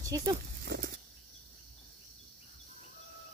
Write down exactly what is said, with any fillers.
Situ.